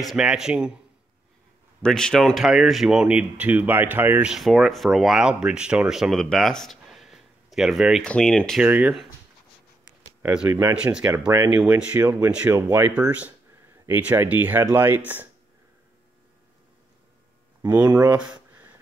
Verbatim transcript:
Matching Bridgestone tires. You won't need to buy tires for it for a while. Bridgestone are some of the best. It's got a very clean interior. As we mentioned, it's got a brand new windshield, windshield wipers, H I D headlights, moonroof.